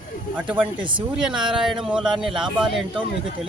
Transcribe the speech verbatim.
అటువంటి సూర్యనారాయణ మూలాన్ని లాభాలేంటో మీకు తెలియదు.